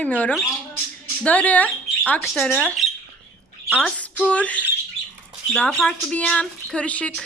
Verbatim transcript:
Bilmiyorum. Darı, aktarı, aspur, daha farklı bir yem, karışık.